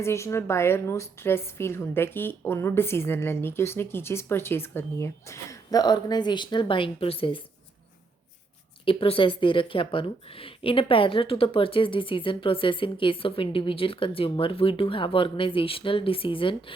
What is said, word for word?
Organisational buyer ਨੂੰ stress feel ਹੁੰਦਾ ਕਿ ਉਹਨੂੰ ਡਿਸੀਜ਼ਨ ਲੈਣੀ ਕਿ ਉਸਨੇ ਕੀ ਚੀਜ਼ ਪਰਚੇਜ਼ ਕਰਨੀ ਹੈ। ਦ ਆਰਗੇਨਾਈਜੇਸ਼ਨਲ ਬਾਇੰਗ ਪ੍ਰੋਸੈਸ, ਇਹ ਪ੍ਰੋਸੈਸ ਦੇ ਰੱਖਿਆ ਆਪਾਂ ਨੂੰ। ਇਨ ਅ parallel to the purchase decision process in case of individual consumer we do have ਆਰਗੇਨਾਈਜੇਸ਼ਨਲ decision